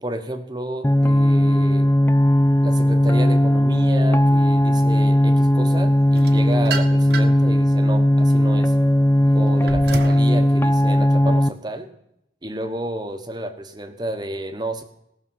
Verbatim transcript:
por ejemplo, de la Secretaría de Economía que dice X cosa y llega la presidenta y dice no, así no es. O de la Fiscalía que dicen atrapamos a tal y luego sale la presidenta de no, se